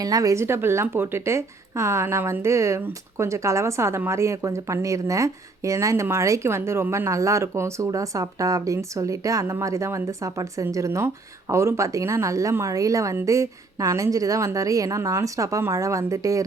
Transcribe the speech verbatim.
எல்லாம் வெஜிடபிள்லாம் போட்டுட்டு நான் வந்து கொஞ்சம் கலவை சாதம் மாதிரி கொஞ்சம் பண்ணியிருந்தேன். ஏன்னா இந்த மழைக்கு வந்து ரொம்ப நல்லாயிருக்கும் சூடாக சாப்பிட்டா அப்படின்னு சொல்லிவிட்டு அந்த மாதிரி தான் வந்து சாப்பாடு செஞ்சுருந்தோம். அவரும் பார்த்திங்கன்னா நல்ல மழையில் வந்து நனைஞ்சிட்டு தான் வந்தார். ஏன்னா நான்ஸ்டாப்பாக மழை வந்துகிட்டே